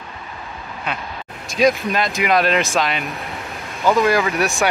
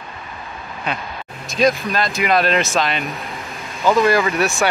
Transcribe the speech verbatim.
Huh. To get from that do not enter sign all the way over to this side